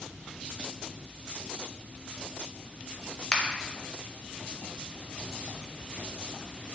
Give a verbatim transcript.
(no speech)